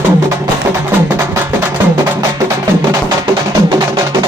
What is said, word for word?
(no speech)